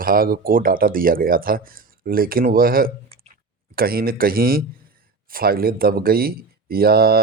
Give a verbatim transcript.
विभाग को डाटा दिया गया था, लेकिन वह कहीं न कहीं फाइलें दब गई या